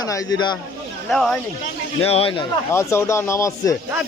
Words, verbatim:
নাই যেটা নেওয়া হয়নি নেওয়া হয় নাই। আচ্ছা ওটা নামাচ্ছে